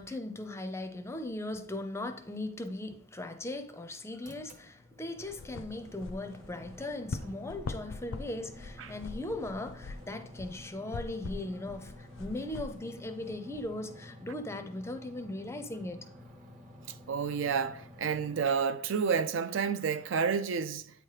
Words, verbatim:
Important to highlight, you know, heroes do not need to be tragic or serious. They just can make the world brighter in small, joyful ways, and humor that can surely heal. You know, many of these everyday heroes do that without even realizing it. Oh, yeah, and uh, true. And sometimes their courage is